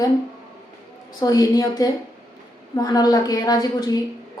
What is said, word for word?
সোহিনিয়তে মহান আল্লাহকে রাজি খুশি